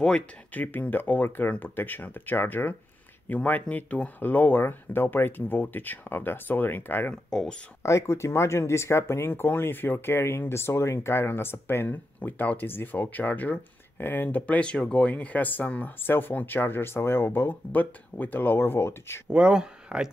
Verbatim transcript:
avoid tripping the overcurrent protection of the charger, you might need to lower the operating voltage of the soldering iron also. I could imagine this happening only if you're carrying the soldering iron as a pen without its default charger, and the place you're going has some cell phone chargers available but with a lower voltage. Well, I